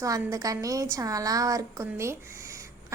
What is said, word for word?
So అందుకని చాలా work ఉంది.